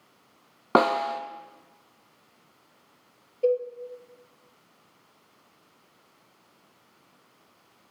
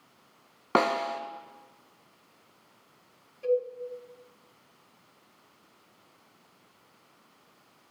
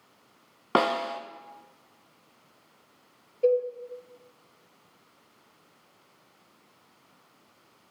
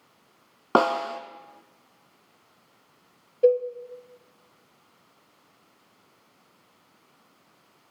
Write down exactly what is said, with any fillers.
(no speech)